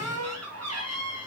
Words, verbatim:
(no speech)